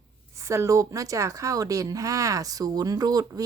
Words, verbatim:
สรุปเนาะจ้ะเข้าเด่นห้าศูนย์รูด